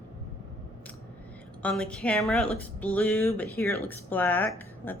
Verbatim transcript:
On the camera it looks blue, but here it looks black. That's